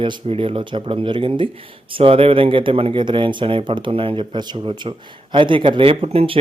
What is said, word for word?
Previous వీడియోలో చెప్పడం జరిగింది. సో అదేవిధంగా అయితే మనకి రైన్స్ అనేవి పడుతున్నాయని చెప్పేసి చూడవచ్చు. అయితే ఇక రేపటి నుంచి